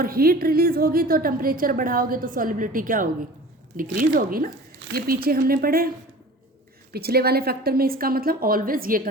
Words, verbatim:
और heat release होगी तो टेम्परेचर बढ़ाओगे तो सॉल्युबिलिटी क्या होगी, डिक्रीज होगी ना। ये पीछे हमने पढ़े पिछले वाले फैक्टर में, इसका मतलब ऑलवेज ये